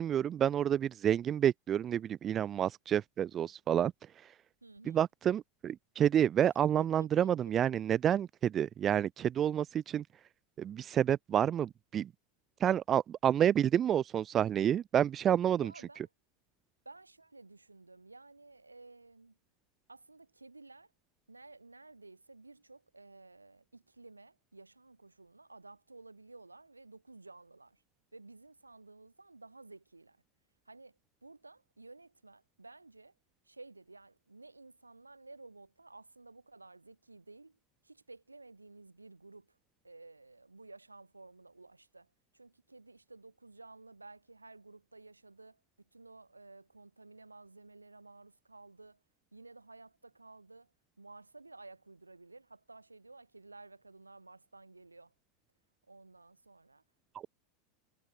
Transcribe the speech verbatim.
Bilmiyorum. Ben orada bir zengin bekliyorum. Ne bileyim Elon Musk, Jeff Bezos falan. Hı Bir hı. baktım e, kedi ve anlamlandıramadım. Yani neden kedi? Yani kedi olması için e, bir sebep var mı? Bir, sen a- anlayabildin mi o son sahneyi? Ben bir şey anlamadım Ya ben çünkü. ben şöyle düşündüm. Yani em, aslında kediler ner- neredeyse birçok e, iklime, yaşam koşuluna adapte olabiliyorlar ve dokuz canlılar ve bizim sandığımızdan daha zekiler. Hani burada yönetmen bence şey dedi, yani ne insanlar ne robotlar aslında bu kadar zeki değil. Hiç beklemediğimiz bir grup e, bu yaşam formuna ulaştı. Çünkü kedi işte dokuz canlı, belki her grupta yaşadı. Bütün o e, kontamine malzemelere maruz kaldı. Yine de hayatta kaldı. Mars'a bir ayak uydurabilir. Hatta şey diyorlar, kediler ve kadınlar Mars'tan geliyor ondan sonra.